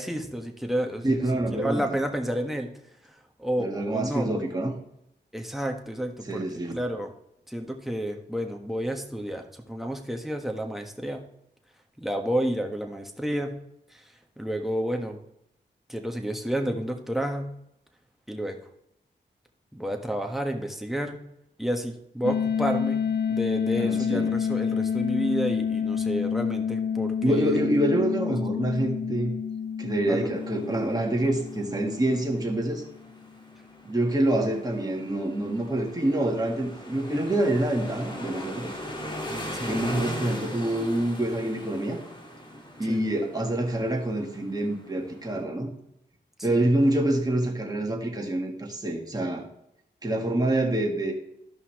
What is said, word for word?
existe o siquiera, o Sí, si- claro, siquiera vale la pero, pena pensar en él. O, pero es algo o más no. filosófico, ¿no? Exacto, exacto, Sí, sí, porque sí. claro, siento que, bueno, voy a estudiar. Supongamos que sí, hacer la maestría. La voy y hago la maestría. Luego, bueno, quiero seguir estudiando algún doctorado. Y luego voy a trabajar, a investigar. Y así, voy a ocuparme de, de Ah, eso ya el sí. resto, el resto de mi vida. Y, y no sé realmente por Igual, igual- qué igual yo creo que a lo cosas. mejor la gente que se debería Ajá. dedicar, que- para la gente que, es- que está en ciencia muchas veces, yo creo que lo hace también, no, no, no por el fin, no, realmente, yo creo que también la ventaja de nosotros, que Sí, muchas veces, por ejemplo, tú ves a alguien de economía y sí, eh, hace la carrera con el fin de, de aplicarla, ¿no? Pero yo sí, digo muchas veces que nuestra carrera es la aplicación en per se, o sea, que la forma de, de, de